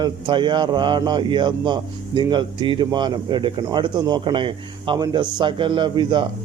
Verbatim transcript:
തയ്യാറാണ് എന്ന് നിങ്ങൾ തീരുമാനം എടുക്കണം. അടുത്ത് നോക്കണേ, അവൻ്റെ സകലവിധ